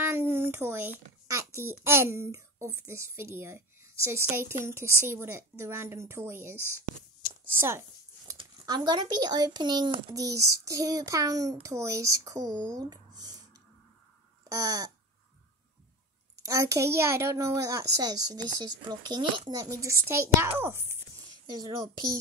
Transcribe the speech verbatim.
random toy at the end of this video. So stay tuned to see what it, the random toy is. So, I'm going to be opening these two pound toys called... Uh, okay, yeah, I don't know what that says. So this is blocking it. Let me just take that off. There's a little piece.